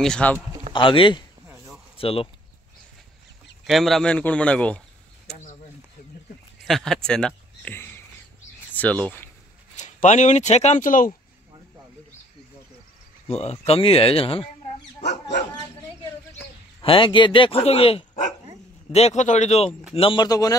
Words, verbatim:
साहब आगे चलो कैमरामैन कौन बनेगो अच्छा ना चलो पानी वानी छह काम चलाओ कमी है ना है ये देखो तो ये देखो थोड़ी दो नंबर तो कौन है